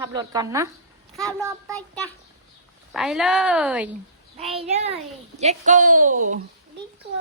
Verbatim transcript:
ขับรถก่อนนะขับรถไปจ้ะไปเลยไปเลยเจ๊โก้